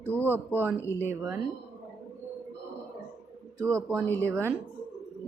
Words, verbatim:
two upon eleven two upon eleven